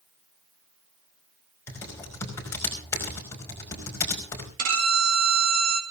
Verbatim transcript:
(no speech)